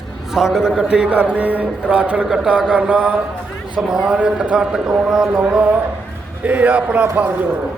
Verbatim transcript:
ਸੰਗਤ ਇਕੱਠੀ ਕਰਨੀ, ਰਾਸ਼ਨ ਇਕੱਠਾ ਕਰਨਾ, ਸਮਾਨ ਇੱਕ ਥਾਂ ਟਿਕਾਉਣਾ ਲਾਉਣਾ, ਇਹ ਆਪਣਾ ਫਰਜ਼।